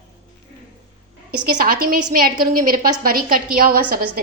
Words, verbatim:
इसके साथ ही मैं इसमें ऐड करूँगी मेरे पास बारीक कट किया हुआ सब्ज़